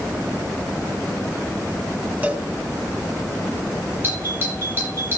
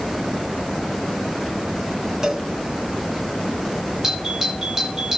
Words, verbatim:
(no speech)